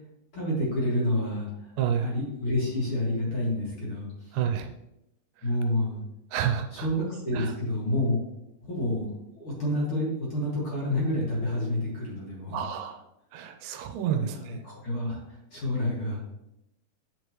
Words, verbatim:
食べてくれるのは、ありはい。嬉しいし、ありがたいんですけど。はい。もう、小学生ですけど、もう、ほぼ大人と大人と変わらないぐらい食べ始めてくるので、もう。ああ、そうなんですあ、ね。これは将来が